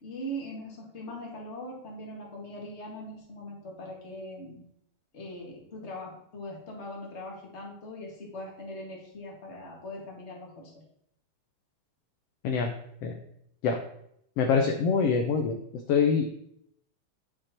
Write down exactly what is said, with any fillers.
Y en esos climas de calor, también una comida liviana en ese momento para que eh, tu, traba- tu estómago no trabaje tanto y así puedas tener energías para poder caminar bajo el sol. Genial. Eh, ya, me parece muy bien, muy bien. Estoy